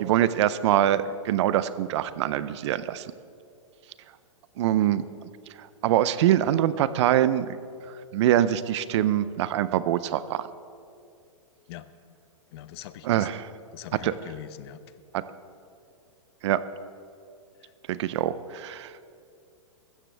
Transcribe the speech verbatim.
Die wollen jetzt erstmal genau das Gutachten analysieren lassen. Aber aus vielen anderen Parteien mehren sich die Stimmen nach einem Verbotsverfahren. Ja, genau, das habe ich, äh, das hab hatte, ich gelesen. Ja. Hat, ja, denke ich auch.